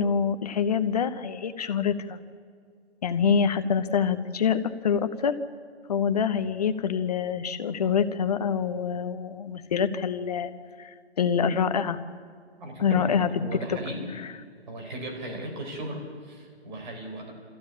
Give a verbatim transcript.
إنه الحجاب ده هيعيق شهرتها، يعني هي حاسة نفسها هتتشهر أكتر وأكتر، فهو ده هيعيق ال- ش- شهرتها بقى و- ومسيرتها ال- ال- الرائعة على فكرة الرائعة في هو التيك ده توك. حقيقي، هو الحجاب هيعيق الشهرة وهيوق